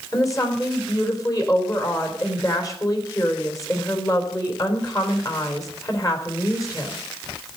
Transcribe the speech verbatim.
and the something beautifully overawed and bashfully curious in her lovely, uncommon eyes had half amused him.